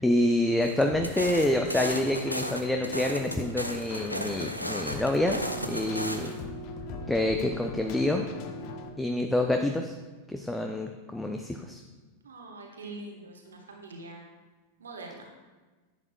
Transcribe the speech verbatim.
Y actualmente, o sea, yo diría que mi familia nuclear viene siendo mi, mi, mi novia, y que, que con quien vivo, y mis dos gatitos, que son como mis hijos. Ay, qué lindo, es una familia moderna.